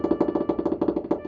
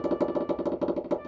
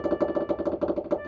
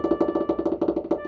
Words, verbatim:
(no speech)